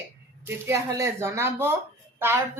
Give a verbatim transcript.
তেতিয়াহ'লে জনাব। তাৰ